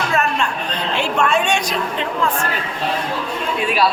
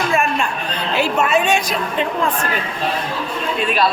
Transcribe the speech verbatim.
রান্না এই বাইরে এসে এরকম আসছে এদিকে